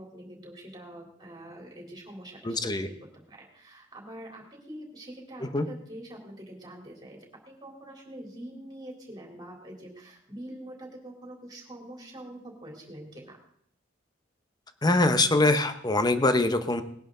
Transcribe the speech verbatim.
আপনি কিন্তু সেটা আ এই যে সমস্যাটা সেটা বুঝছি। বের করতে পারেন। আবার আপনি কি সেক্ষেত্রে হু, হু। আরেকটা জিনিস আপনার থেকে জানতে চাই যে আপনি কখনো আসলে ঋণ নিয়েছিলেন বা এই যে বিল মেটাতে কখনো খুব সমস্যা অনুভব করেছিলেন কিনা? হ্যাঁ, আসলে অনেকবারই এরকম